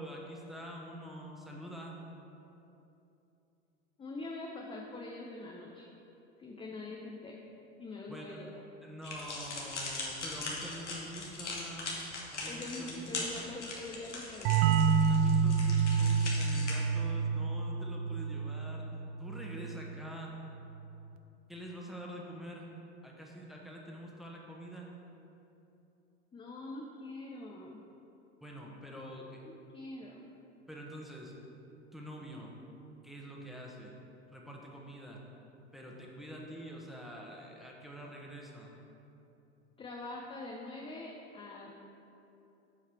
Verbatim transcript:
Aquí está uno, saluda. Un día voy a pasar por ellas en la noche, sin que nadie se entere, y me los Bueno, voy a llevar. no, pero a mí también me gusta. A mí mis Entonces, yo ya perritos, lo- yo ya lo sabía. a mí son, son como mis gatos. No, no te lo puedes llevar. Tú regresa acá. ¿Qué les vas a dar de comer? Acá sí, acá le tenemos toda la comida. No, no quiero, Bueno, pero, no ¿qué? quiero. Pero entonces, tu novio, ¿qué es lo que hace? Reparte comida, pero te cuida a ti, o sea, ¿a qué hora regresa? Trabaja de nueve a